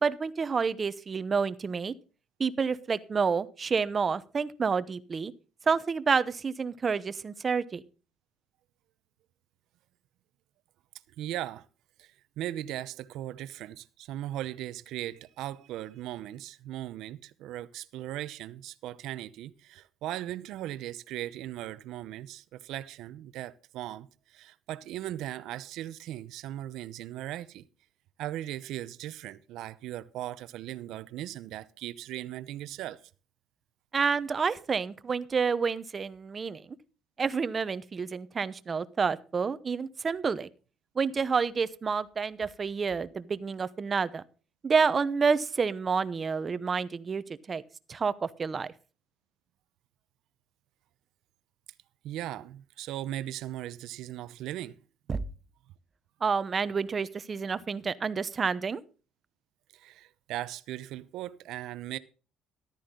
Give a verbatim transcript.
But winter holidays feel more intimate. People reflect more, share more, think more deeply. Something about the season encourages sincerity. Yeah, maybe that's the core difference. Summer holidays create outward moments, movement, exploration, spontaneity, while winter holidays create inward moments, reflection, depth, warmth. But even then, I still think summer wins in variety. Every day feels different, like you are part of a living organism that keeps reinventing itself. And I think winter wins in meaning. Every moment feels intentional, thoughtful, even symbolic. Winter holidays mark the end of a year, the beginning of another. They are almost ceremonial, reminding you to take stock of your life. Yeah, so maybe summer is the season of living. Um, and winter is the season of inter- understanding. That's beautifully put, and maybe